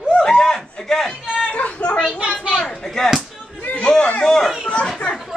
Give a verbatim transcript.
Again, again. Again. More, more.